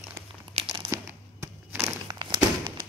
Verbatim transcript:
(no speech)